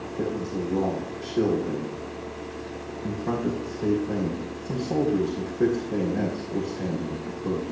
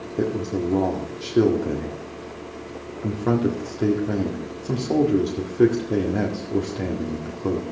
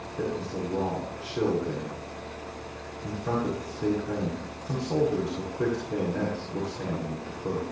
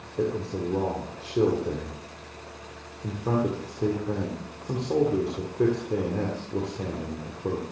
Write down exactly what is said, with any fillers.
It was a raw, chill day. In front of the state bank, some soldiers with fixed bayonets were standing at the foot.